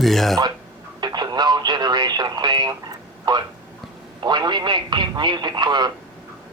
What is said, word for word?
Yeah. But it's a no generation thing. But when we make music for